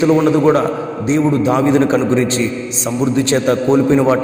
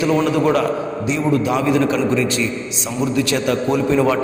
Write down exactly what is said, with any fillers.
ఉన్నది కూడా దేవుడు దావీదును కనుగరించి సమృద్ధి చేత కోల్పోయిన వాటి